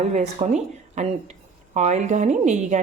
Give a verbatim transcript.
oil వేసుకొని and oil కానీ నెయ్యి కానీ